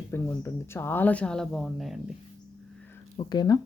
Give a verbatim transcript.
Shipping ఉంటుంది. చాలా చాలా బాగున్నాయండి. ఓకేనా.